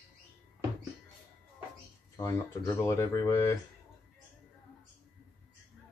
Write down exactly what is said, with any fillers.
Trying not to dribble it everywhere.